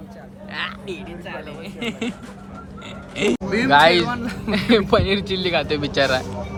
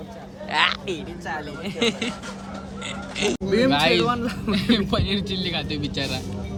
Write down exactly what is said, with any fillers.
Guys paneer chilli खाते बिचारा.